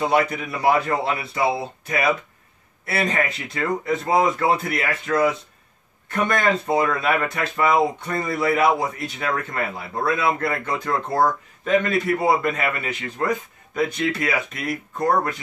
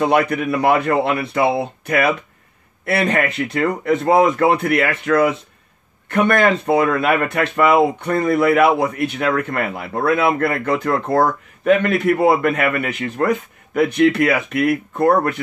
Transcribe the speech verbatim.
selected in the module uninstall tab in Hashi two, as well as go into the extras commands folder, and I have a text file cleanly laid out with each and every command line. But right now I'm going to go to a core that many people have been having issues with, the G P S P core, which is